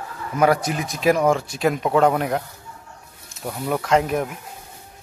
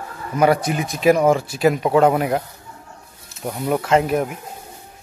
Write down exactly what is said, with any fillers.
हमारा chilli chicken और chicken pakora बनेगा, तो हम लोग खाएंगे अभी।